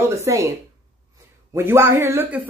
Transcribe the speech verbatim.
know the saying, when you out here looking